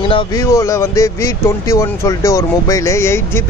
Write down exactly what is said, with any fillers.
விவோவில் வந்து V twenty one சொல்லிட்டு ஒரு மொபைலு எயிட் ஜிபி